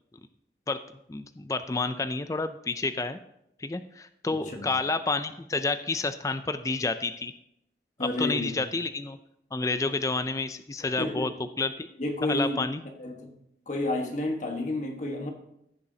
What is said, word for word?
वर्तमान का नहीं है, थोड़ा पीछे का है, ठीक है। तो अच्छा। काला पानी की सजा किस स्थान पर दी जाती थी? अब तो नहीं दी जाती, लेकिन अंग्रेजों के जमाने में इस, इस सजा बहुत पॉपुलर थी, काला पानी। कोई आइसलैंड था, लेकिन मेरे को